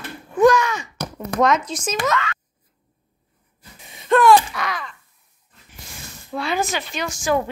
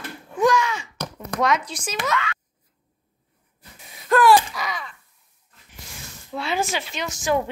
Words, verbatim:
Wah! What? You say what? Why does it feel so weird?